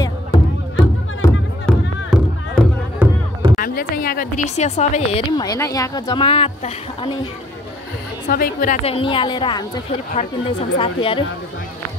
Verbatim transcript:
हामीले चाहिँ यहाँको दृश्य सबै हेर्यौं हैन यहाँको जमात अनि सबै कुरा चाहिँ निहालेर हामी चाहिँ फेरि फर्किँदै छौं साथीहरु